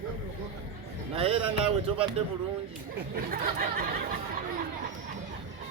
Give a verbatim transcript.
naye era naawe tobadde bulungi